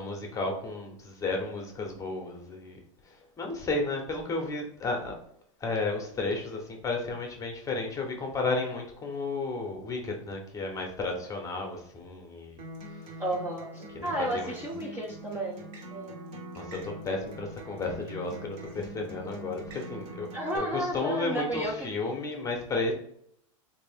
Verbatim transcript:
musical com zero músicas boas. E... Mas não sei, né? Pelo que eu vi, a- a- é, os trechos assim parecem realmente bem diferente. Eu vi compararem muito com o Wicked, né? Que é mais tradicional, assim, Aham. e que não Ah, eu fazia muito. assisti o Wicked também. Sim. Nossa, eu tô péssimo pra essa conversa de Oscar, eu tô percebendo agora. Porque assim, eu, eu costumo ver Não, muito e eu que. filme, mas pra,